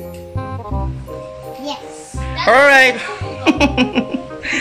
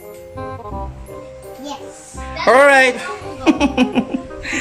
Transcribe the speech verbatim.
Yes. All right.